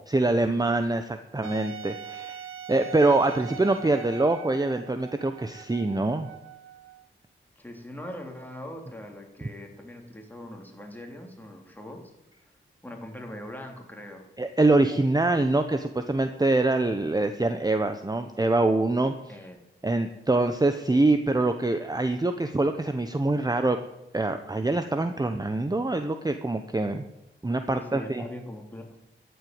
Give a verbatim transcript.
Sí, la alemana, exactamente. Eh, pero al principio no pierde el ojo, ella eventualmente creo que sí, ¿no? Sí, sí, no era la otra, la que también utilizaba uno de los Evangelions, uno de los robots. Una con pelo medio blanco, creo. Eh, El original, ¿no? Que supuestamente era, el- le decían Evas, ¿no? Eva uno. Eh, Entonces sí, pero lo que, ahí es lo que fue lo que se me hizo muy raro. Eh, a ella la estaban clonando, es lo que como que una parte sí, así. había como plan.